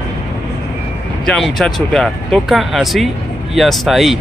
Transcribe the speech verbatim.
Ya, muchachos, vea, toca así y hasta ahí.